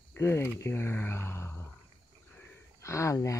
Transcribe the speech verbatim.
Good girl. I love